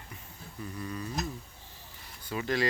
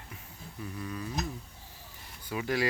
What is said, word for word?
สูตรเดลี